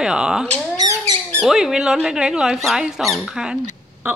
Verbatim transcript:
หรออุ้ยมีรถเล็กๆลอยฟ้าอีกสองคัน